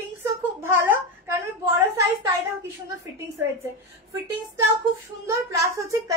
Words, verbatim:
ফিটিংসও খুব ভালো, কারণ বড় সাইজ তাই দেখো কি সুন্দর ফিটিংস হয়েছে। ফিটিংসটাও খুব সুন্দর, প্লাস হচ্ছে